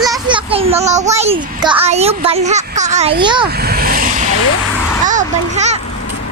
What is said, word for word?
Las laki mga wild kaayo, banha kaayo. Ayo? Oh, banha.